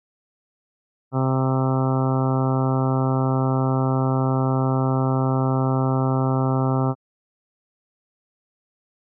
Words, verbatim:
(no speech)